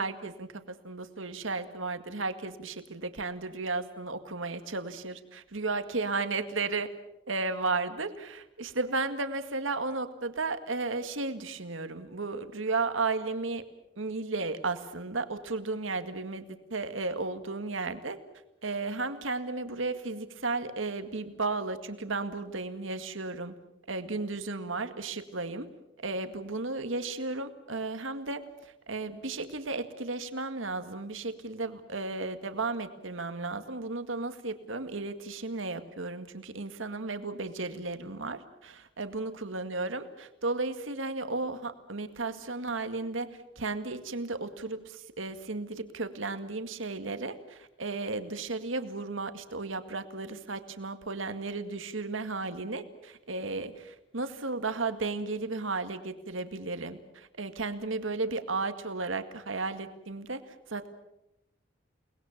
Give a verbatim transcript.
Herkesin kafasında soru işareti vardır. Herkes bir şekilde kendi rüyasını okumaya çalışır. Rüya kehanetleri e, vardır. İşte ben de mesela o noktada e, şey düşünüyorum. Bu rüya alemi ile aslında oturduğum yerde, bir medite e, olduğum yerde e, hem kendimi buraya fiziksel e, bir bağla, çünkü ben buradayım, yaşıyorum, e, gündüzüm var, ışıklayım, e, bu, bunu yaşıyorum, e, hem de e, bir şekilde etkileşmem lazım, bir şekilde e, devam ettirmem lazım. Bunu da nasıl yapıyorum? İletişimle yapıyorum, çünkü insanım ve bu becerilerim var. Bunu kullanıyorum. Dolayısıyla hani o meditasyon halinde kendi içimde oturup sindirip köklendiğim şeyleri dışarıya vurma, işte o yaprakları saçma, polenleri düşürme halini nasıl daha dengeli bir hale getirebilirim? Kendimi böyle bir ağaç olarak hayal ettiğimde zaten